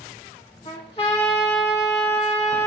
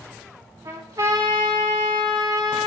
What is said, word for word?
(no speech)